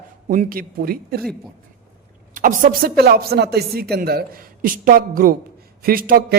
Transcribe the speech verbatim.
उनकी पूरी रिपोर्ट। अब सबसे पहला ऑप्शन आता है इसी के अंदर स्टॉक ग्रुप, फिर स्टॉक